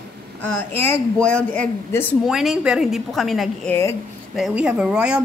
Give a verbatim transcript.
uh, egg, boiled egg this morning, pero hindi po kami nag-egg. We have a royal